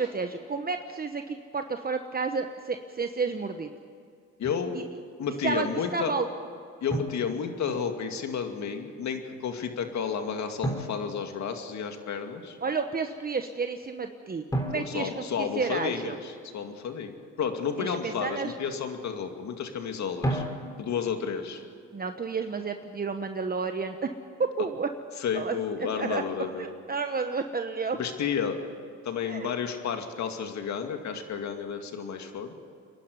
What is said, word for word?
estratégia. Como é que tu saís aqui de porta fora de casa sem, sem seres mordido? Eu e, metia estava, muita... Eu metia muita roupa em cima de mim, nem que com fita cola amarrasse almofadas aos braços e às pernas. Olha, eu penso que tu ias ter em cima de ti. Como é que ias conseguir ser ágil? Só almofadinha. Pronto, não punha almofadas, nas... metia só muita roupa, muitas camisolas, duas ou três. Não, tu ias, mas é pedir ao Mandalorian. Sim, o armadura. Armadura. Vestia também vários pares de calças de ganga, que acho que a ganga deve ser o mais forte.